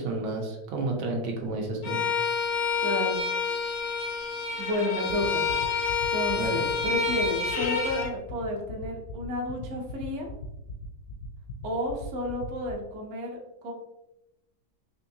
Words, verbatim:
Más como tranqui, como dices tú. Claro. Bueno, me toca. Entonces, Dale. ¿prefieres solo poder, poder tener una ducha fría o solo poder comer con